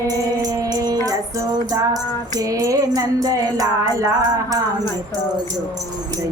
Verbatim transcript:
यशोदा के नंद लाला हम तो जो